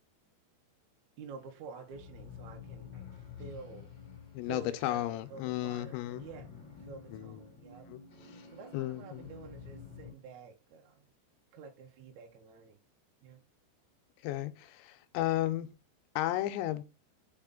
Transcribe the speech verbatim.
you know, before auditioning, so I can feel You know feel the the character, tone. feel the part. Mm-hmm. Yeah, feel the tone. Yep. So that's kind of what I've been Mm-hmm. doing is just sitting back, um, collecting feedback and learning. Yeah. Okay. Um, I have.